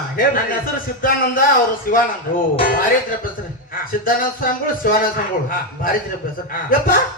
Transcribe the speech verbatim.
ನನ್ನ ಹೆಸರು ಸಿದ್ದಾನಂದ, ಅವರು ಶಿವಾನಂದ. ಭಾರಿ ಇದ್ರ ಹೆಸರು. ಸಿದ್ದಾನಂದ ಸ್ವಾಮಿಗಳು, ಶಿವಾನಂದ ಸ್ವಾಮಿಗಳು ಭಾರಿ ಇದ್ರ ಹೆಸರು. ಯಪ್ಪ